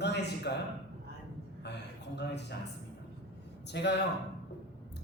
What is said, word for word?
건강해질까요? 아니, 건강해지지 않습니다. 제가요